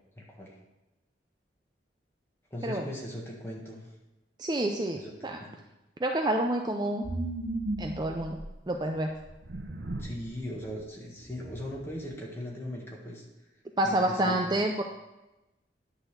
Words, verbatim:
tal cual. Pero Entonces, bueno, pues eso te cuento, sí, sí, eso o te sea, cuento. creo que es algo muy común en todo el mundo, lo puedes ver. Sí, o sea, sí, sí, o sea, uno puede decir que aquí en Latinoamérica, pues, Pasa como que se, bastante,